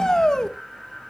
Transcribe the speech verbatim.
(no speech)